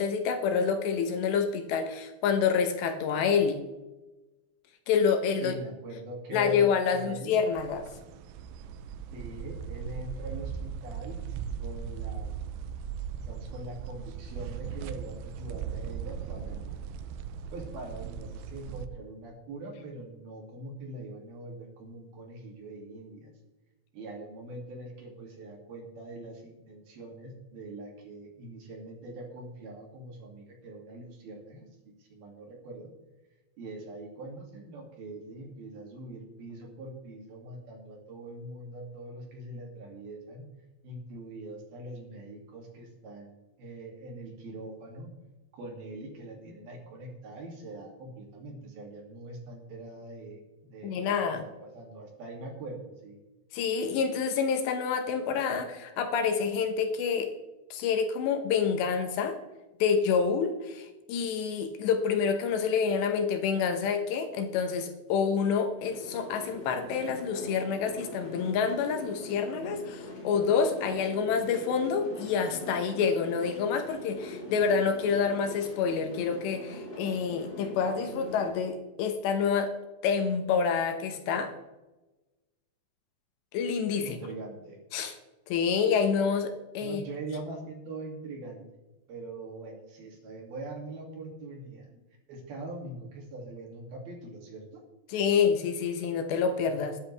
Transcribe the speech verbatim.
sé si te acuerdas lo que él hizo en el hospital cuando rescató a Ellie, que lo, él lo- Sí, me acuerdo la llevó a que las él, luciérnagas. sí, él entra al hospital con la, digamos, con la convicción de que le iban a ayudar a ella para, pues para, digamos que encontrar una cura, pero no como que la iban a volver como un conejillo de Indias. Y hay un momento en el que pues se da cuenta de las intenciones de la que inicialmente ella confiaba como su amiga, que era una luciérnaga, si, si mal no recuerdo. Y es ahí cuando se enloquece y empieza a subir piso por piso, matando a todo el mundo, a todos los que se le atraviesan, incluidos hasta los médicos que están eh, en el quirófano con él y que la tienen ahí conectada y se da completamente. O sea, ella no está enterada de, de, Ni de lo que está nada. pasando. Hasta ahí me acuerdo, sí. Sí, y entonces en esta nueva temporada aparece gente que quiere como venganza de Joel y lo primero que a uno se le viene a la mente, ¿venganza de qué? Entonces, o uno es- so- hacen parte de las luciérnagas y están vengando a las luciérnagas, o dos, hay algo más de fondo y hasta ahí llego. No digo más porque de verdad no quiero dar más spoiler, quiero que eh, te puedas disfrutar de esta nueva temporada que está lindísima. Intrigante. Sí, y hay nuevos, No, eh, yo diría más que todo intrigante, pero bueno, sí, está bien, voy a darme la oportunidad. Es cada domingo que está saliendo un capítulo, ¿cierto? sí, sí, sí, sí, no te lo pierdas.